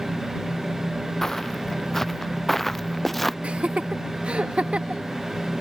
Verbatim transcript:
(no speech)